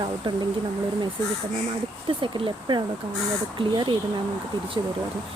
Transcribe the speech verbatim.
Doubt ഉണ്ടെങ്കിൽ നമ്മളൊരു message ഇട്ടാൽ മാം അടുത്ത സെക്കൻഡിൽ എപ്പോഴാണോ കാണുന്നത് അത് ക്ലിയർ ചെയ്ത് മാം നമുക്ക് തിരിച്ചു തരുമായിരുന്നു.